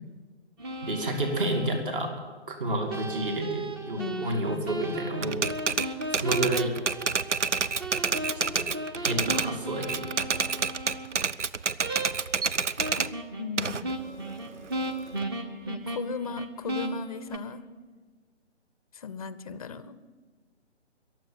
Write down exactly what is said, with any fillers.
で鮭ペンってやったら車がぶち切れて横に襲うみたいな、もうそのぐらい変な発想やけど。子熊子熊でさ、そのなんて言うんだろう、